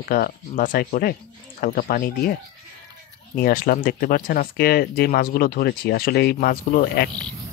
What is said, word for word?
হালকা বাছাই করে হালকা পানি দিয়ে নিয়ে আসলাম। দেখতে পাচ্ছেন আজকে যে মাছগুলো ধরেছি, আসলে এই মাছগুলো এক